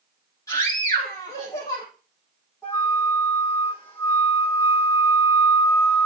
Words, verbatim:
(no speech)